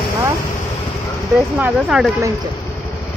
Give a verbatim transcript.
Dress माझाच अडकला ह्याच्यात.